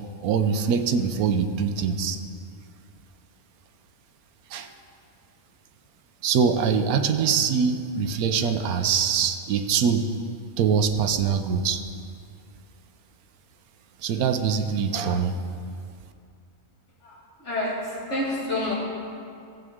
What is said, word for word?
or reflecting before you do things. So I actually see reflection as a tool towards personal growth. So that's basically it for me. All right, thanks so much.